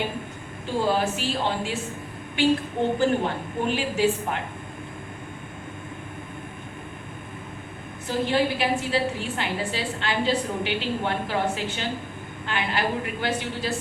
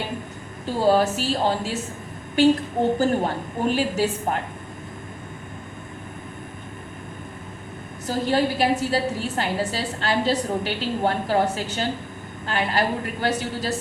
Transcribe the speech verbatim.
to uh, see on this pink open one, only this part. So here we can see the three sinuses. I am just rotating one cross section, and I would request you to just